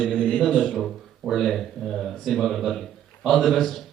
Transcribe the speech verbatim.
ಇನ್ನೊಂದಷ್ಟು ಒಳ್ಳೆ ಸಿನಿಮಾಗಳು ಬರಲಿ. All the best.